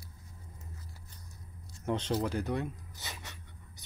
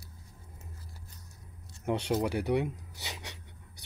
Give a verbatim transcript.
Not sure what they're doing.